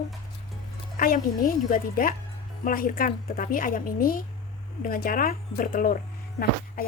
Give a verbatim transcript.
ayam ini juga tidak melahirkan, tetapi ayam ini dengan cara bertelur. Nah, ayam